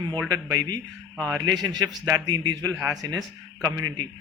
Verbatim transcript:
molded by the uh, relationships that the individual has in his community.